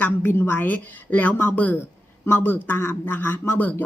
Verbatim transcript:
กำบินไว้แล้วมาเบิกมาเบิกตามนะคะมาเบิก